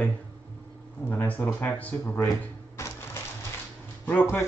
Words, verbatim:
A nice little pack of Super Brake. Real quick,